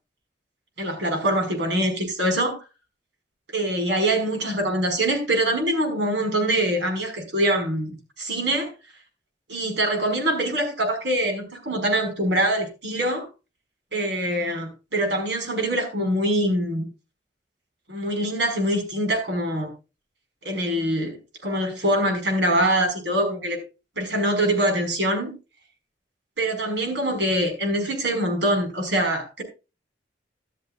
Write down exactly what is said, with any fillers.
en las plataformas tipo Netflix, todo eso. Eh, y ahí hay muchas recomendaciones, pero también tengo como un montón de amigas que estudian cine y te recomiendan películas que capaz que no estás como tan acostumbrada al estilo, eh, pero también son películas como muy, muy lindas y muy distintas como en el, como en la forma que están grabadas y todo, como que le prestan otro tipo de atención. Pero también como que en Netflix hay un montón, o sea,